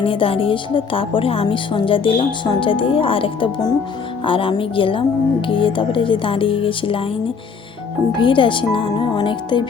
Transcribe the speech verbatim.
নিয়ে দাঁড়িয়েছিল। তারপরে আমি সঞ্জা দিলাম, সঞ্জা দিয়ে আর একটা বোন আর আমি গেলাম, গিয়ে তারপরে যে দাঁড়িয়ে গেছি লাইনে। ভিড় আছে না নয়, অনেকটাই